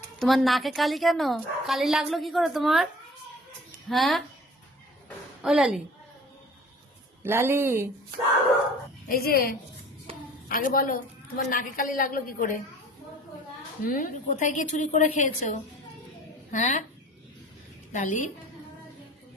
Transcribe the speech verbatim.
তোমার নাকে কালি কেন? কালি লাগলো কি করে তোমার? হ্যাঁ ও লালি, লালি এই যে আগে বলো তোমার নাকে কালি লাগলো কি করে? হুম কোথায় গিয়ে চুরি করে খেয়েছো? হ্যাঁ লালি